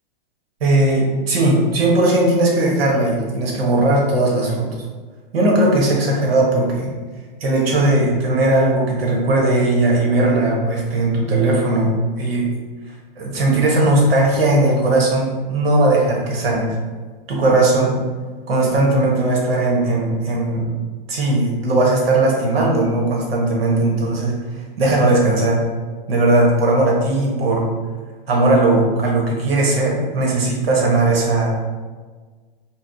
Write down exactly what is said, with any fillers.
Eh, sí, cien por ciento tienes que dejarla ir, tienes que borrar todas las fotos. Yo no creo que sea exagerado porque el hecho de tener algo que te recuerde a ella y verla este, en tu teléfono y sentir esa nostalgia en el corazón no va a dejar que sanes. Tu corazón constantemente va a estar en, en, en- sí, lo vas a estar lastimando, ¿no? Constantemente, entonces déjalo descansar. De verdad, por amor a ti, por amor a lo, a lo que quieres ser, necesitas sanar esa,